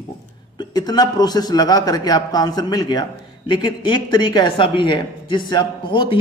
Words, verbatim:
को। तो इतना प्रोसेस लगा करके आपका आंसर मिल गया। लेकिन एक तरीका ऐसा भी है जिससे आप बहुत ही